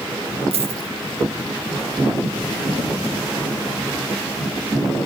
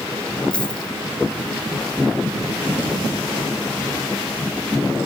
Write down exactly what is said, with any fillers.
(no speech)